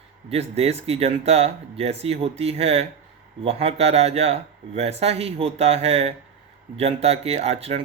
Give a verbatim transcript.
जिस देश की जनता जैसी होती है वहाँ का राजा वैसा ही होता है। जनता के आचरण